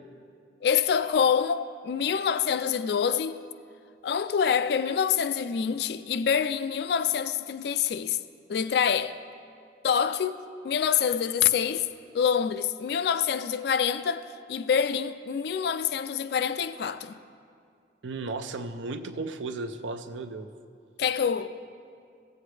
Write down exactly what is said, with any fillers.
Estocolmo, mil novecentos e doze, Antuérpia, mil novecentos e vinte e Berlim, mil novecentos e trinta e seis. Letra E. Tóquio, mil novecentos e dezesseis, Londres, mil novecentos e quarenta e Berlim, mil novecentos e quarenta e quatro. Nossa, muito confusa a resposta, meu Deus. Quer que eu